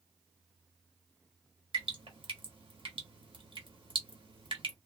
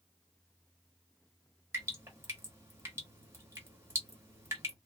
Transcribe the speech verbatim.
(no speech)